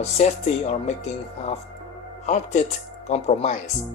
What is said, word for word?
safety or making half-hearted compromise.